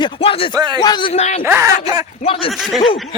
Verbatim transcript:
What is this? What is this, man? What is this?